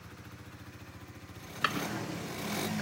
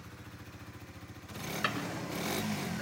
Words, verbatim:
(no speech)